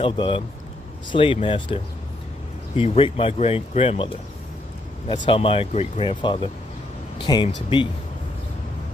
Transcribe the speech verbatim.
of the slave master, he raped my great grandmother. That's how my great grandfather came to be.